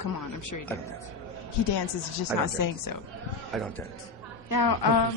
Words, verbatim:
Come on, I'm sure you do. I don't dance. He dances, just I not saying so. I don't dance. Now, um...